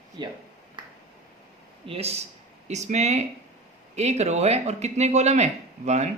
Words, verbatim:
या यस, इसमें एक रो है और कितने कॉलम है? वन